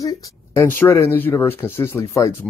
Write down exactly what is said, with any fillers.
And Shredder in this universe consistently fights